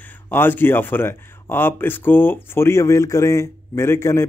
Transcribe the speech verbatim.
आज की ऑफ़र है, आप इसको फौरी अवेल करें। मेरे कहने